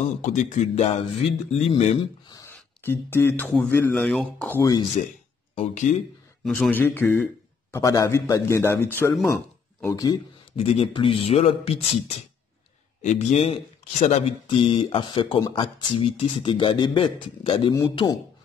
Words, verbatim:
côté que David lui-même qui était trouvé l'ayant creusé. OK? Nous songeons que papa David pas de David seulement. OK? Il y a plusieurs autres petites. Eh bien, qui ça David a fait comme activité, c'était garder bêtes, garder moutons.